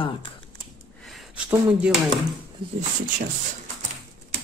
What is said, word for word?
Так, что мы делаем здесь сейчас?